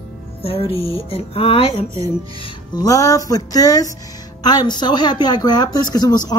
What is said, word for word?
thirty. And I am in love with this. I am so happy I grabbed this because it was on